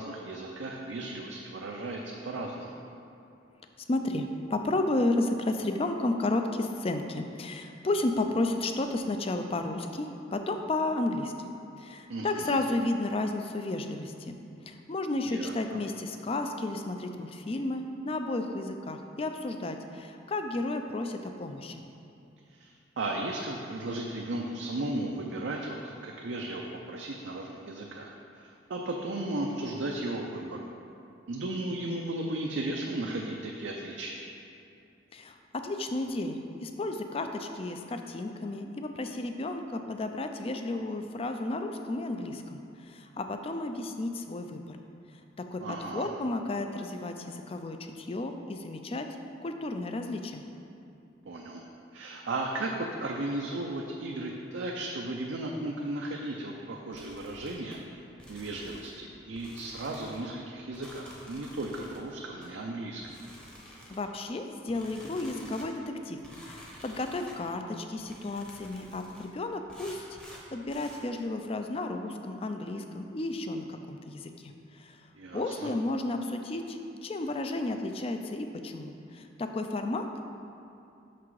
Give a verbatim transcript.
разных языках вежливость выражается по-разному? Смотри, попробуй разыграть с ребенком короткие сценки. Пусть он попросит что-то сначала по-русски, потом по-английски. Так Угу, сразу видно разницу вежливости. Можно еще читать верно. вместе сказки или смотреть мультфильмы на обоих языках и обсуждать, как герои просят о помощи. А если вот предложить ребенку самому выбирать, вот, как вежливо попросить на разных языках, а потом обсуждать его выбор? Думаю, ему было бы интересно находить такие отличия. Отличная идея. Используй карточки с картинками и попроси ребенка подобрать вежливую фразу на русском и английском, а потом объяснить свой выбор. Такой Ага. подход помогает развивать языковое чутье и замечать культурные различия. Понял. А как вот организовывать игры так, чтобы ребенок мог находить вот похожие выражения вежливости и сразу в нескольких языках, не только в русском и английском? Вообще, сделай игру языковой детектив. Подготовь карточки с ситуациями, а ребенок пусть подбирает вежливую фразу на русском, английском и еще на каком-то языке. После Ясно. можно обсудить, чем выражение отличается и почему. Такой формат